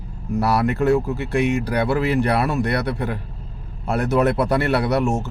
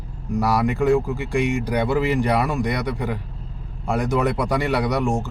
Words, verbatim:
ਨਾ ਨਿਕਲਿਓ, ਕਿਉਂਕਿ ਕਈ ਡਰਾਈਵਰ ਵੀ ਅਣਜਾਣ ਹੁੰਦੇ ਆ ਤੇ ਫਿਰ ਆਲੇ ਦੁਆਲੇ ਪਤਾ ਨਹੀਂ ਲੱਗਦਾ ਲੋਕ